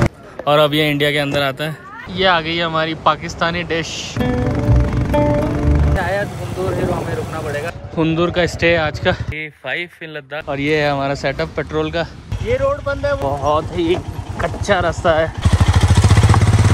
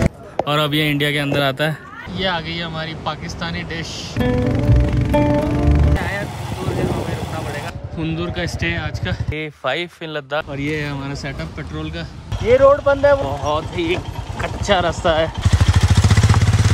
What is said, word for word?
और अब ये इंडिया के अंदर आता है। ये आ गई है हमारी पाकिस्तानी डिश। शायद हुंदूर है तो हमें रुकना पड़ेगा। हुंदूर का स्टे आज का ये फाइव इन लद्दाख। और ये है हमारा सेटअप पेट्रोल का। ये रोड बंद है, बहुत ही कच्चा रास्ता है।